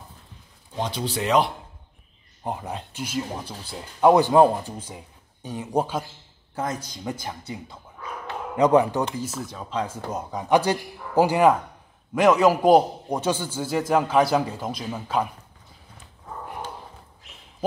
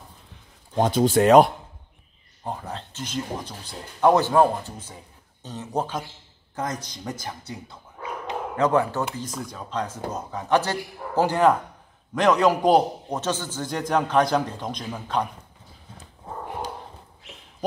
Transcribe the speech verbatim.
换姿势哦。哦，来继续换姿势。啊，为什么要换姿势？因为我较介想要抢镜头啦，要不然都低视角拍是不好看。啊，这光天啊，没有用过，我就是直接这样开箱给同学们看。